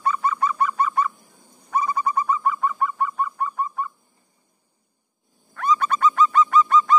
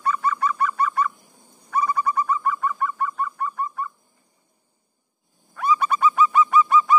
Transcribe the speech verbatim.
(no speech)